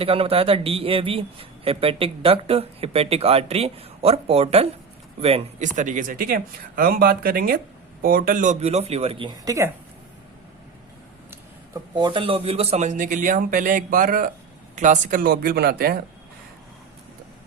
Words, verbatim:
हमने बताया था DAV, hepatic duct, hepatic artery और पोर्टल वेन, इस तरीके से। ठीक है, हम बात करेंगे पोर्टल लोब्यूल ऑफ लीवर की। ठीक है, तो पोर्टल लोब्यूल को समझने के लिए हम पहले एक बार क्लासिकल लोब्यूल बनाते हैं।